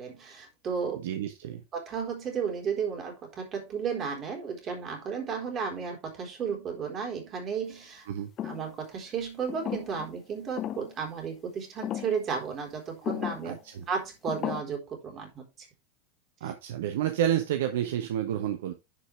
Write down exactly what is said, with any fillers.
তো জি, নিশ্চয়ই। কথা হচ্ছে যে উনি যদি উনার কথাটা তুলে না নেন, ওইটা না করেন তাহলে আমি আর কথা শুরু করব না। এখানেই হু, হু। আমার কথা শেষ করব। কিন্তু আমি কিন্তু আর প আমার এই প্রতিষ্ঠান ছেড়ে যাব না যতক্ষণ না আমি আচ্ছা, কাজকর্মে অযোগ্য প্রমাণ হচ্ছে। আচ্ছা বেশ। মানে চ্যালেঞ্জটাকে আপনি সেই সময় গ্রহণ করলেন।